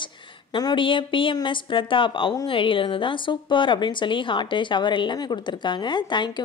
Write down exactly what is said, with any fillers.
நம்மளுடைய பிஎம்எஸ் பிரதாப் அவங்க ஐடியிலேருந்து தான் சூப்பர் அப்படின்னு சொல்லி ஹார்ட்டு ஷவர் எல்லாமே கொடுத்துருக்காங்க. தேங்க்யூ.